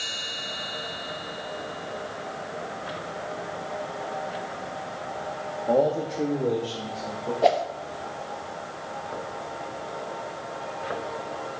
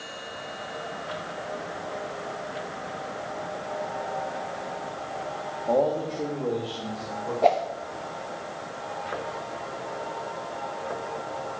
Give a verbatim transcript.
All the tribulations of